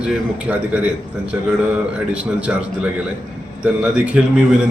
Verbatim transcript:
जे मुख्य अधिकारी आहेत त्यांच्याकडं ॲडिशनल चार्ज दिला गेला आहे, त्यांना देखील मी विनंती